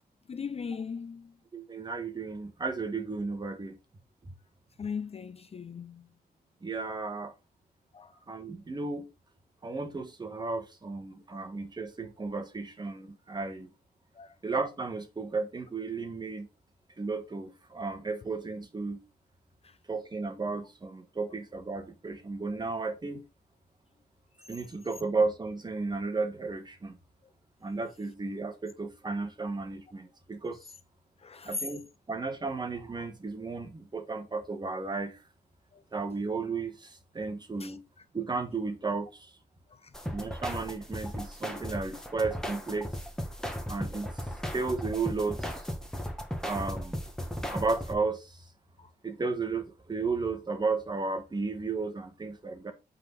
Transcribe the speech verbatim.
Good evening. Good evening. How you doing? How's your day going over there? Fine, thank you. Yeah. Um. You know, I want us to have some um interesting conversation. I the last time we spoke, I think we really made a lot of um effort into talking about some topics about depression. But now I think we need to talk about something in another direction, and that is the aspect of financial management because I think financial management is one important part of our life that we always tend to we can't do without. Financial management is something that is quite complex and it tells a whole lot um, about us. It tells a lot a whole lot about our behaviors and things like that.